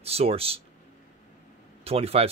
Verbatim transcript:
source, twenty-five